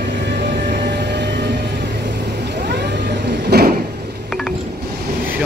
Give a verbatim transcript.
(no speech)